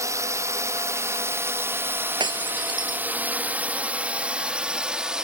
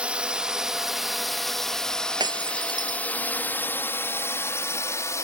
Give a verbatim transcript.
(no speech)